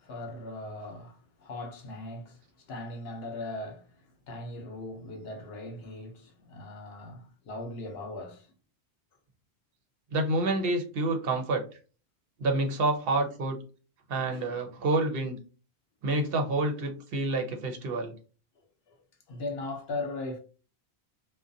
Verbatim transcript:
for uh, hot snacks, standing under a tiny roof with that rain hits uh, loudly above us. That moment is pure comfort. The mix of hot food and uh, cold wind makes the whole trip feel like a festival. Then after, if